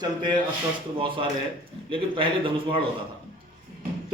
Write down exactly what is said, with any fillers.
चलते हैं, अस्त्र शस्त्र बहुत सारे हैं, लेकिन पहले धनुष बाण होता था।